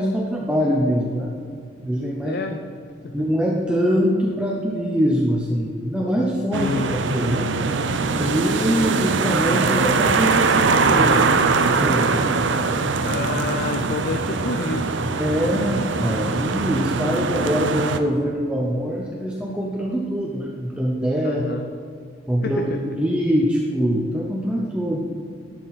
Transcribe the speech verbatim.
só trabalho mesmo, né? Eles vêm mais, É. não é tanto para turismo, assim, ainda mais fora do Brasil, né? E ultimamente Ah, então deve ser por isso. é, e os caras agora com o governo do amor, eles estão comprando tudo, né? Comprando terra, Aham. comprando político, estão comprando tudo.